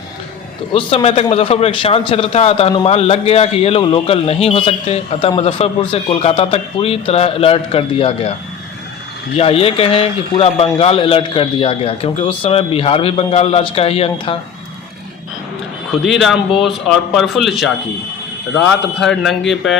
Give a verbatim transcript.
तो उस समय तक मुजफ्फरपुर एक शांत क्षेत्र था, अतः अनुमान लग गया कि ये लोग लोकल नहीं हो सकते। अतः मुजफ्फरपुर से कोलकाता तक पूरी तरह अलर्ट कर दिया गया, या ये कहें कि पूरा बंगाल अलर्ट कर दिया गया, क्योंकि उस समय बिहार भी बंगाल राज का ही अंग था। खुदीराम बोस और प्रफुल्ल चाकी रात भर नंगे पैर